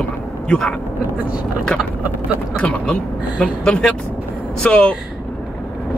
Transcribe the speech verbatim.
Come on, you hot. Come on, come on, them, them, them hips. So